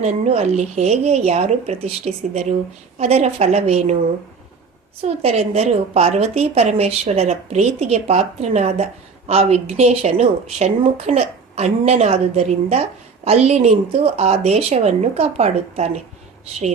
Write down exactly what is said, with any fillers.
ನನ್ನು ಅಲ್ಲಿ ಹೇಗೆ ಯಾರು ಪ್ರತಿಷ್ಠಿಸಿದರು? ಅದರ ಫಲವೇನು? ಸೂತರೆಂದರು, ಪಾರ್ವತೀ ಪರಮೇಶ್ವರರ ಪ್ರೀತಿಗೆ ಪಾತ್ರನಾದ ಆ ವಿಘ್ನೇಶನು ಷಣ್ಮುಖನ ಅಣ್ಣನಾದುದರಿಂದ ಅಲ್ಲಿ ನಿಂತು ಆ ದೇಶವನ್ನು ಕಾಪಾಡುತ್ತಾನೆ. ಶ್ರೀ